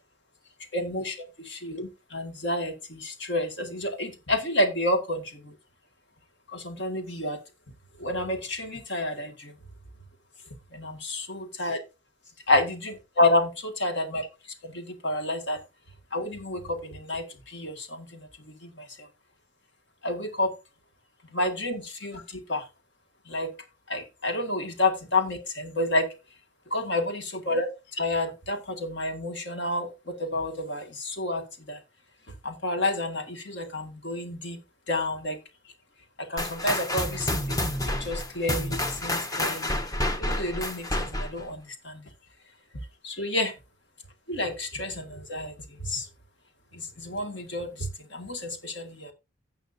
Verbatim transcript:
emotion we feel, anxiety, stress. That's it, it, I feel like they all contribute. Because sometimes maybe you are, when I'm extremely tired, I dream. When I'm so tired, I did dream that I'm so tired that my body is completely paralyzed that I wouldn't even wake up in the night to pee or something or to relieve myself. I wake up, my dreams feel deeper. Like I, I don't know if that if that makes sense, but it's like because my body is so par- tired, that part of my emotional whatever whatever is so active that I'm paralyzed and I- it feels like I'm going deep down. Like I can sometimes I probably see the pictures clearly, the scenes clearly, even though they don't make sense and I don't understand it. So yeah, I feel like stress and anxiety is is, is one major this thing, and most especially yeah.